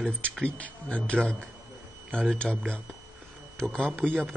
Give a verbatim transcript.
left click na drag na leta hapo. Toka hapo hii hapa